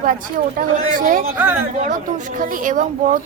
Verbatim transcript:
পাচ্ছি ওটা হচ্ছে বড় তুষখালী এবং বড়